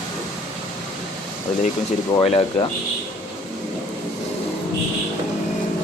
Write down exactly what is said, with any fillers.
അതിലേക്കും ശരിക്കും ഓയിലാക്കുക.